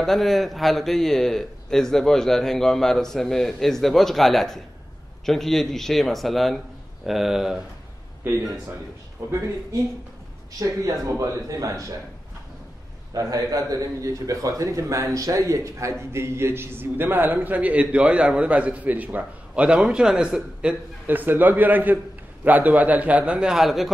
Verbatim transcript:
کردن حلقه ازدواج در هنگام مراسم ازدواج غلطه، چون که یه دیشه مثلا غیر انسانی باشه. خب ببینید این شکلی از مبالغه منشأ در حقیقت داره میگه که به خاطر اینکه منشأ یک پدیده یه چیزی بوده، من الان میتونم یه ادعایی در مورد وضعیت فعلیش بکنم. آدما میتونن استدلال بیارن که رد و بدل کردن حلقه